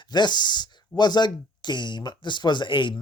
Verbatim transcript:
This was a game. This was a